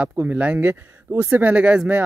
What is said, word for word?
आपको मिलाएंगे। तो उससे पहले गाइज मैं